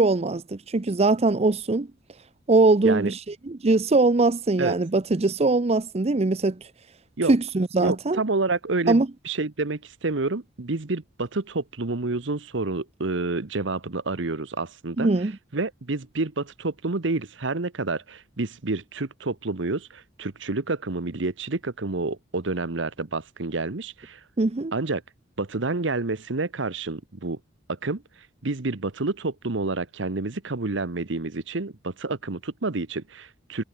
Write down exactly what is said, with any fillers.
olmazdır. Çünkü zaten olsun. O olduğun bir Yani şeyin cısı olmazsın yani. evet. Batıcısı olmazsın değil mi? Mesela Tü- Yok, Türksün yok zaten. tam olarak öyle Ama bir şey demek istemiyorum. Biz bir Batı toplumu muyuzun soru e, cevabını arıyoruz aslında hı, ve biz bir Batı toplumu değiliz. Her ne kadar biz bir Türk toplumuyuz, Türkçülük akımı, milliyetçilik akımı o, o dönemlerde baskın gelmiş. hı hı, Ancak Batı'dan gelmesine karşın bu akım, biz bir Batılı toplum olarak kendimizi kabullenmediğimiz için, Batı akımı tutmadığı için